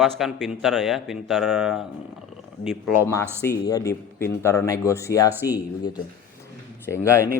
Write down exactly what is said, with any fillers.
Pas kan pinter ya, pinter diplomasi ya, di pinter negosiasi begitu. Sehingga ini